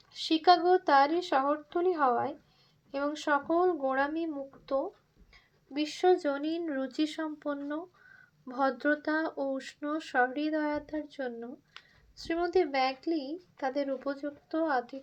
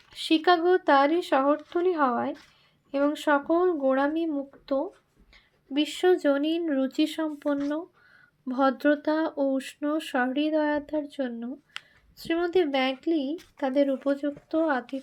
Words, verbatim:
Chicago তারই শহরতলি হওয়ায় এবং সকল গোঁড়ামি মুক্ত, বিশ্বজনীন রুচিসম্পন্ন, ভদ্রতা ও উষ্ণ সহৃদয়তার জন্য শ্রীমতী ব্যাগলি তাদের উপযুক্ত আতিথ্য